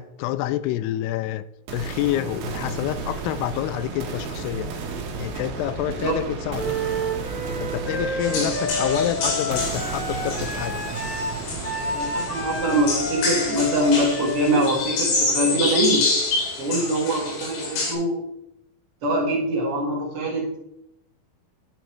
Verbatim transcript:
تعود عليه بالخير والحسنات اكتر ما هتعود عليك انت شخصيا. يعني انت طريقه ايدك بتساعدك، انت بتعمل خير لنفسك اولا قبل ما تتحط في كفه حاجه. حتى لما بفتكر مثلا بدخل جامع وافتكر ذكرياتي بدعي بقول ان هو ربنا يغفر له سواء جدي او عم ابو خالد